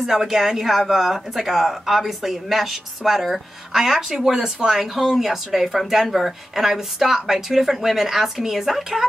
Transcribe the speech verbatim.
Now again, you have a, it's like a, obviously a mesh sweater. I actually wore this flying home yesterday from Denver, and I was stopped by two different women asking me, is that cat